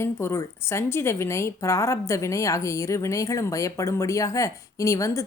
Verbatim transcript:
பொருள் சஞ்சித வினை பிராரப்த வினை ஆகிய இரு வினைகளும் பயப்படும்படியாக இனி வந்து